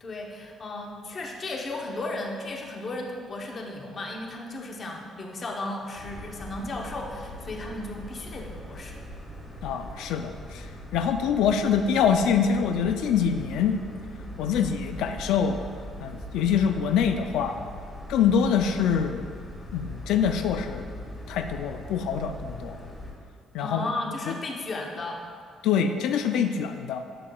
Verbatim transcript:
对，嗯，确实，这也是有很多人，这也是很多人读博士的理由嘛，因为他们就是想留校当老师，想当教授，所以他们就必须得读博士。啊，是的。然后读博士的必要性，其实我觉得近几年我自己感受，呃，尤其是国内的话，更多的是，嗯，真的硕士太多了，不好找工作。然后，啊，就是被卷的。对，真的是被卷的。